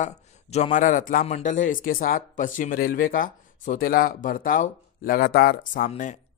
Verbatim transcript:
जो हमारा रतलाम मंडल है इसके साथ पश्चिम रेलवे का सौतेला बर्ताव लगातार सामने